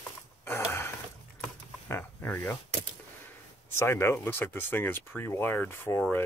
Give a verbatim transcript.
Uh, oh, there we go. Side note, it looks like this thing is pre-wired for a